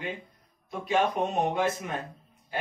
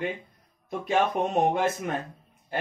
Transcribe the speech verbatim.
तो क्या फॉर्म होगा इसमें